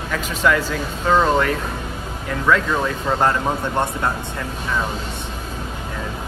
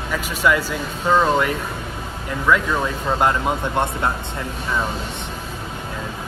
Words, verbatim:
Exercising thoroughly and regularly for about a month, I've lost about ten pounds. And